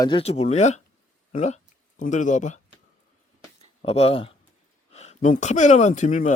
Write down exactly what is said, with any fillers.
앉을 줄 모르냐? 일로 와. 곰돌이도 와봐. 와봐. 넌 카메라만 뒤밀면